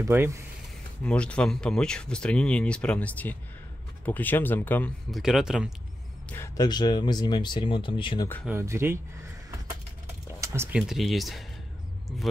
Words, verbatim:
Бай может вам помочь в устранении неисправностей по ключам, замкам, блокираторам. Также мы занимаемся ремонтом личинок дверей. В Спринтере есть